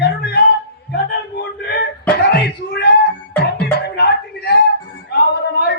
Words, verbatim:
கடல் மூன்று கரை சூழ நாட்டிலே